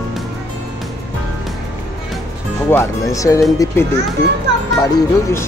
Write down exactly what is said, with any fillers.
Guarda, in Serendipity, Pariru